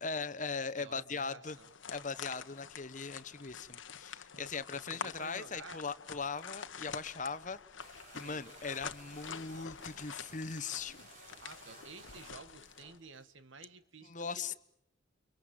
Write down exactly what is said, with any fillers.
É, é, é baseado. É baseado naquele antiguíssimo. E assim, é pra frente e pra trás, aí pula, pulava e abaixava. E mano, era muito difícil. Ah, então estes jogos tendem a ser mais difíceis. Nossa.